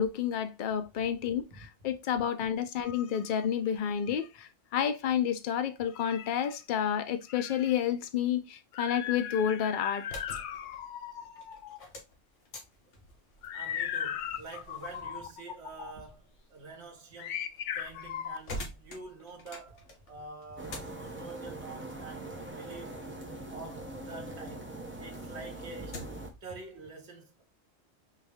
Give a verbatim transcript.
looking at the painting, it's about understanding the journey behind it. I find historical context uh, especially helps me connect with older art. Uh, me too. Like when you see a Renaissance painting and you know the uh, social norms and beliefs of the time. It's like a history lessons